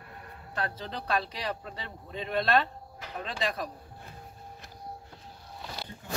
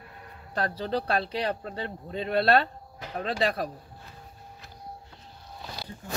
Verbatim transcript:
তার জন্য কালকে আপনাদের ভোরের বেলা আমরা দেখাবো।